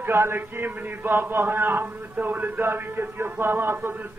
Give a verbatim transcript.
قال كيمني بابا يا عملو تولداوي كيف يصال